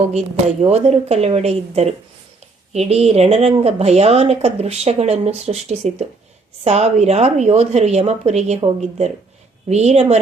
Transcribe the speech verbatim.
ಹೋಗಿದ್ದ ಯೋಧರು ಕೆಲವೆಡೆ ಇದ್ದರು. ಇಡೀ ರಣರಂಗ ಭಯಾನಕ ದೃಶ್ಯಗಳನ್ನು ಸೃಷ್ಟಿಸಿತು. ಸಾವಿರಾರು ಯೋಧರು ಯಮಪುರಿಗೆ ಹೋಗಿದ್ದರು. ವೀರಮರ